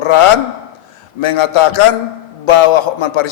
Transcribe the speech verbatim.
peran mengatakan bahwa Hotman Paris